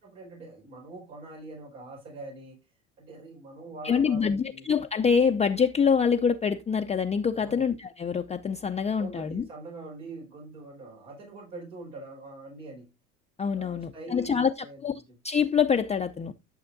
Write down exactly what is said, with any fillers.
అప్పుడేంటంటే మనం కొనాలి అని ఒక ఆశ గాని, అంటే అది మనం ఏవండీ వాడుకోవాలని బడ్జెట్‌లో అంటే బడ్జెట్‌లో వాళ్ళు కూడా పెడుతున్నారు కదండీ! అవును. ఇంకొకతనుంటాడు ఎవరో ఒకతను సన్నగా అవునండి. ఉంటాడు. సన్నగా ఉండి గొంతు అను అతను కూడా పెడుతూ ఉంటాడు. ఆహ్, అన్నీ అని. ఆహ్, అవునవును. తను స్టైల్‌గా చాలా తక్కువ చేయాలని చెప్పి. చీప్‌లో పెడతాడతను.